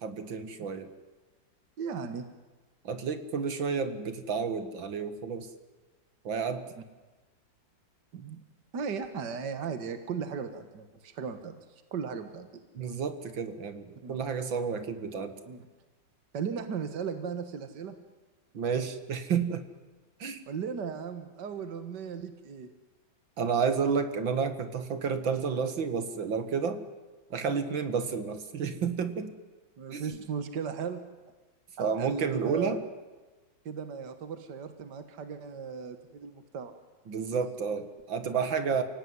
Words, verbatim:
حبتين شوية. يعني هتلاقيك كل شوية بتتعود عليه وخلاص وهيعدي. هاي يعني عادي، كل حاجة بتعدي، مفيش حاجة ما بتعديش، كل حاجة بتعدي. بالظبط كده، يعني كل حاجة صعبة أكيد بتعدي. خلينا احنا نسألك بقى نفس الأسئلة. ماشي. قول لنا يا عم، أول أمنية ليك إيه؟ أنا عايز أقول لك إن أنا كنت أفكر التالتة لنفسي، بس لو كده أخلي اتنين بس لنفسي. مفيش مشكلة، حلو. فممكن حلو كده. الأولى. كده أنا يعتبر شيرت معاك حاجة تفيد المجتمع. بالظبط، اه هتبقى حاجة